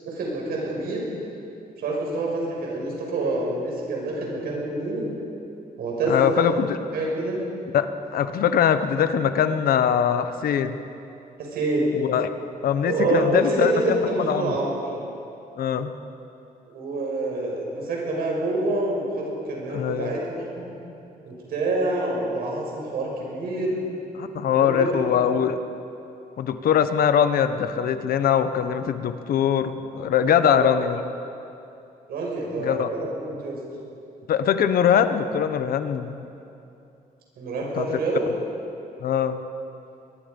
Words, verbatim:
داخل مكان كبير، مش عارف مصطفى فتحي كان مصطفى المريسي كان داخل مكان مين، انا معتز فاكر كنت حاجة كده. لا انا كنت فاكر انا كنت داخل مكان آه، حسين. حسين. ومنيسي كان داخل ومنيسي تقريبا مكان داخل احمد مكان عمرو. عمرو. اه. ومسكنا بقى جوه وخدوا الكاميرات ايوه. بتاعتهم وبتاع، وحصل حوار كبير. قعدنا حوار يا المهم اخو ان و- ودكتورة اسمها رانيا دخلت لنا وكلمت الدكتور. جدع رانيا. رانيا ده جدع. ربنا يموت يا اسطى. ف- فاكر نورهان، دكتورة نورهان نوران بتاعت بتاعت الرياضة. الرياضة. اه.